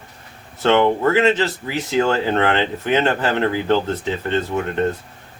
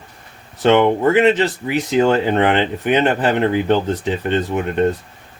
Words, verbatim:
So we're going to just reseal it and run it. If we end up having to rebuild this diff, it is what it is.